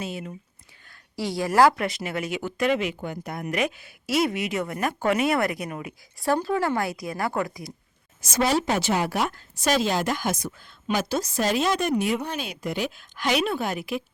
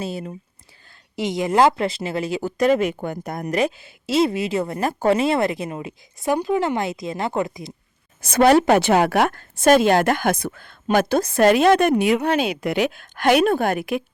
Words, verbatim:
ಏನು? ಈ ಎಲ್ಲ ಪ್ರಶ್ನೆಗಳಿಗೆ ಉತ್ತರ ಬೇಕು ಅಂತ ಅಂದರೆ ಈ ವಿಡಿಯೋವನ್ನು ಕೊನೆಯವರೆಗೆ ನೋಡಿ, ಸಂಪೂರ್ಣ ಮಾಹಿತಿಯನ್ನು ಕೊಡ್ತೀನಿ. ಸ್ವಲ್ಪ ಜಾಗ, ಸರಿಯಾದ ಹಸು ಮತ್ತು ಸರಿಯಾದ ನಿರ್ವಹಣೆ ಇದ್ದರೆ ಹೈನುಗಾರಿಕೆ